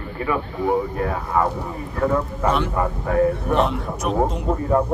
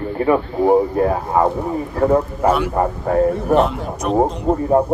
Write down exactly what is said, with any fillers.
여기는 부엌의 아궁이처럼 남, 남쪽 동굴이라고